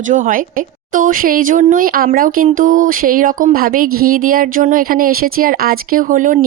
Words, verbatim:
পুজো হয়। তো সেই জন্যই আমরাও কিন্তু সেই রকমভাবেই ঘি দেওয়ার জন্য এখানে এসেছি। আর আজকে হলো